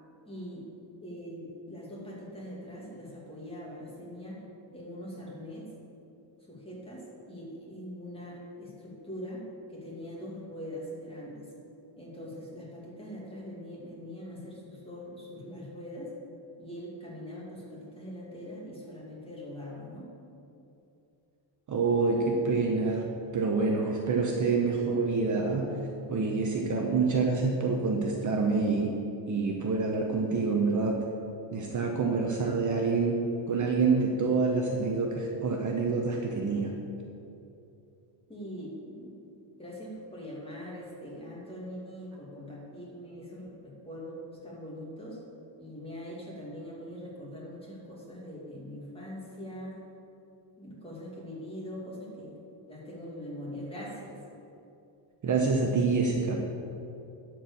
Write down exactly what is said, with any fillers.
y eh, las dos patitas de atrás se las apoyaba, las tenía en unos arnés sujetas y en una estructura que tenía dos ruedas grandes. Entonces las patitas de atrás venían, venían a hacer sus dos, sus, las ruedas, y él caminaba con sus patitas delanteras y solamente rodaba, ¿no? ¡Ay, qué pena! Pero bueno, espero esté en mejor vida. Oye, Jessica, muchas gracias por contestarme y, y poder hablar contigo, en verdad. Necesitaba conversar de alguien, con alguien de todas las anécdotas, anécdotas que tenía. Y gracias por llamar, este, Anthony, por compartirme esos recuerdos tan bonitos, y me ha hecho también a mí recordar muchas cosas de, de mi infancia, cosas que he vivido, cosas que las tengo en mi memoria. Gracias. Gracias a ti, Jessica.